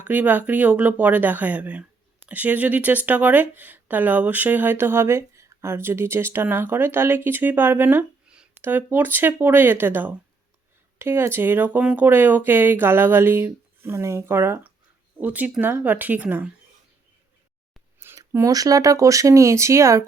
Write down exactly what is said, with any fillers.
চাকরি বাকরি ওগুলো পরে দেখা যাবে। সে যদি চেষ্টা করে তাহলে অবশ্যই হয়তো হবে, আর যদি চেষ্টা না করে তাহলে কিছুই পারবে না। তবে পড়ছে, পড়ে যেতে দাও, ঠিক আছে? এরকম করে ওকে গালাগালি মানে করা উচিত না বা ঠিক না। মশলাটা কষে নিয়েছি আর